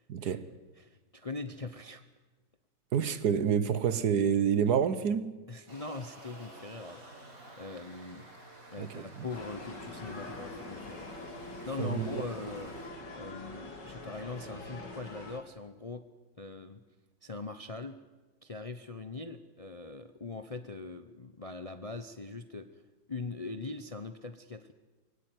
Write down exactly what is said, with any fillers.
Ok. Tu connais DiCaprio? Oui, je connais. Mais pourquoi c'est. Il est marrant le film? Non, c'est toi qui me fais rire, hein. Euh, avec la Ok. pauvre culture cinématographique que j'ai. Non, mais en gros, euh, euh, Shutter Island, c'est un film, pourquoi je l'adore? C'est en gros, euh, c'est un Marshall qui arrive sur une île euh, où en fait, euh, bah, à la base, c'est juste une. L'île, c'est un hôpital psychiatrique.